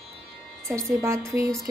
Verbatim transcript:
sir से बात हुई, उसके